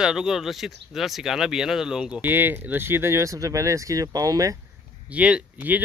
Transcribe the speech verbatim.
को रशीद जरा सिखाना भी है ना लोगों को। ये रशीद है जो है सबसे पहले इसके जो पाँव में ये ये जो